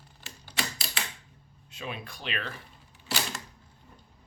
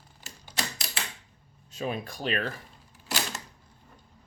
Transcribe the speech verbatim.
showing clear.